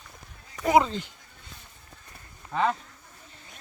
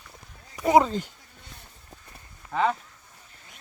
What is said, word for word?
Uri. Hah?